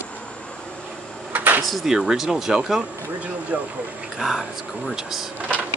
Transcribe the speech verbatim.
This is the original gel coat? Original gel coat. God, it's gorgeous.